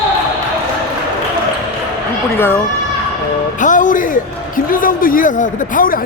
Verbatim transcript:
누구뿐인가요? 어, 파울이 김준성도 이해가 가요. 근데 파울이 아니